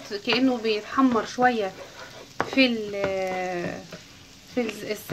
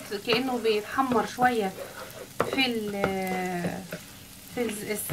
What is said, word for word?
كأنه بيتحمر شوية في ال في